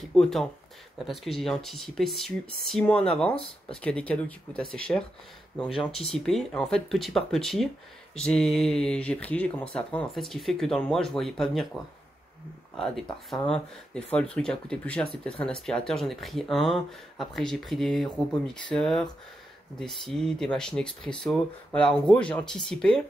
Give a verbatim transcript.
autant? Bah parce que j'ai anticipé six mois en avance, parce qu'il y a des cadeaux qui coûtent assez cher. Donc j'ai anticipé, et en fait petit par petit, j'ai pris, j'ai commencé à prendre, en fait ce qui fait que dans le mois je voyais pas venir quoi. Ah, des parfums, des fois le truc qui a coûté plus cher c'est peut-être un aspirateur, j'en ai pris un, après j'ai pris des robots mixeurs, des scies, des machines expresso, voilà en gros j'ai anticipé,